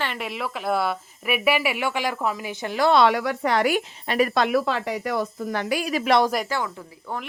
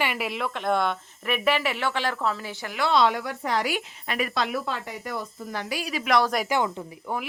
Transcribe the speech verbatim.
And yellow colour red and yellow colour కాంబినేషన్లో all over sari and ఇది పళ్ళు part అయితే వస్తుందండి. ఇది బ్లౌజ్ అయితే ఉంటుంది. ఓన్లీ